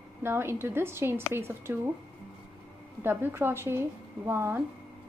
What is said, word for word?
Now into this chain space of two, double crochet, one,